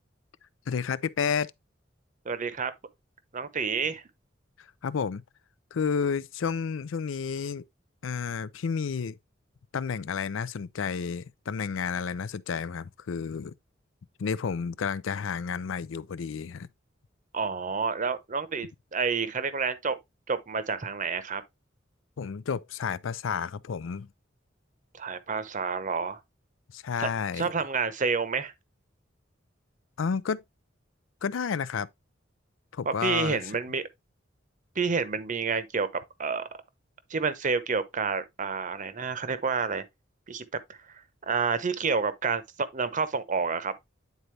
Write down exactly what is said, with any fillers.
สวัสดีครับพี่เป็ดสวัสดีครับน้องตีครับผมคือช่วงช่วงนี้เอ่อพี่มีตำแหน่งอะไรน่าสนใจตำแหน่งงานอะไรน่าสนใจไหมครับคือนี่ผมกำลังจะหางานใหม่อยู่พอดีฮะอ๋อแล้วน้องตีไอ้เขาเรียกว่าอะไรจบจบมาจากทางไหนอะครับผมจบสายภาษาครับผมสายภาษาเหรอใชชอบชอบ่ทำงานเซลล์ไหมอ๋อก็ก็ได้นะครับผมก็เพราะพี่เห็นมันมีพี่เห็นมันมีงานเกี่ยวกับเอ่อที่มันเซลล์เกี่ยวกับอ่าอะไรนะเขาเรียกว่าอะไรพี่คิดแบบอ่าที่เกี่ยวกับการนำเข้าส่งออกอะครับ